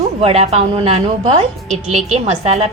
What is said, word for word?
વડાપાવનો નાનો ભાઈ એટલે કે મસાલા